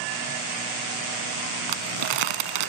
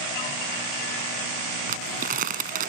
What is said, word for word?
(no speech)